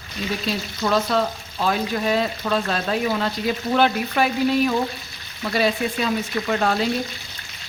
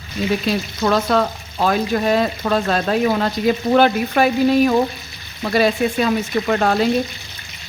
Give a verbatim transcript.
ये देखें, थोड़ा सा ऑयल जो है थोड़ा ज़्यादा ही होना चाहिए, पूरा डीप फ्राई भी नहीं हो, मगर ऐसे ऐसे हम इसके ऊपर डालेंगे